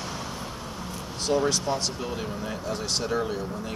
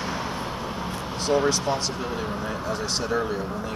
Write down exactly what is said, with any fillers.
Sole responsibility, when they, as I said earlier, when they